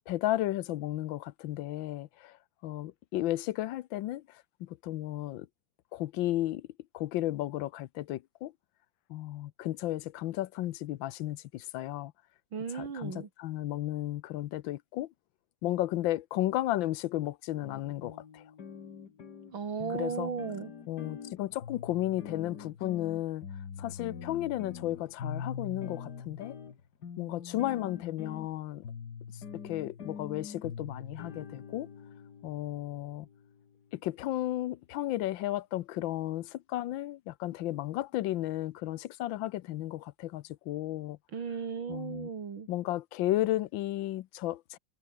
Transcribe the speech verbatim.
배달을 해서 먹는 것 같은데 어 이 외식을 할 때는 보통 뭐 고기 고기를 먹으러 갈 때도 있고 어 근처에 이제 감자탕 집이 맛있는 집이 있어요. 그 자 음. 감자탕을 먹는 그런 때도 있고 뭔가 근데 건강한 음식을 먹지는 않는 것 같아요. 그래서 어. 어 지금 쪼끔 고민이 되는 부분은 사실 평일에는 저희가 잘하고 있는 것 같은데 뭔가 주말만 되면 스 이렇게 뭔가 외식을 또 많이 하게 되고 어 이렇게 평 평일에 해 왔던 그런 습관을 약간 되게 망가뜨리는 그런 식사를 하게 되는 것 같아 가지고 어 음. 뭔가 게으른 이 저 제